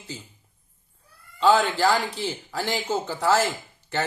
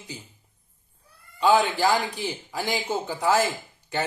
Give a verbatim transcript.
और ज्ञान की अनेकों कथाएं